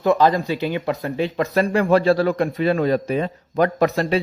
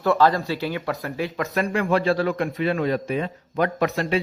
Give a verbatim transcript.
तो आज हम सीखेंगे परसेंटेज। परसेंट में बहुत ज़्यादा लोग कन्फ्यूजन हो जाते हैं। What percentage